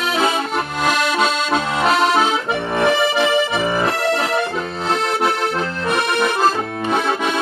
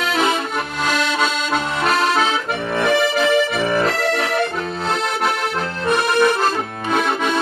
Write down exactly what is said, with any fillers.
(no speech)